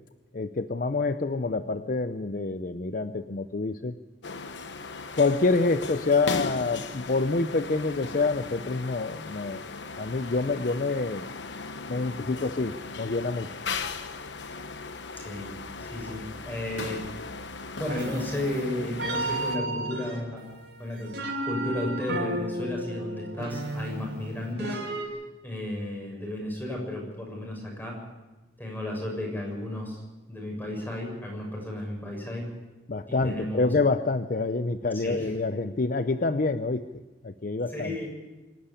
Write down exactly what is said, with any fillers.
eh, que tomamos esto como la parte de, de, de migrante, como tú dices, cualquier gesto, sea por muy pequeño que sea, nosotros no, no a mí, yo me, yo me, me identifico así, nos llena mucho. Sí, sí, sí. Eh, bueno, no sé, no sé con la cultura, con la cultura de ustedes de Venezuela, si donde estás hay más migrantes eh, de Venezuela, pero por lo menos acá tengo la suerte de que algunos de mi país hay, algunas personas de mi país hay. Bastante, tenemos... creo que bastantes hay en Italia sí. y Argentina. Aquí también, ¿oíste? Aquí hay bastante. Sí.